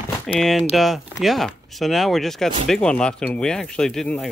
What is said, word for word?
And uh, yeah, so now we just got the big one left, and we actually didn't like